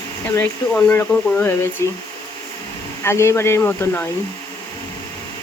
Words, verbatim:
এবার একটু অন্যরকম করে ভেবেছি, আগের বারের মতো নয়।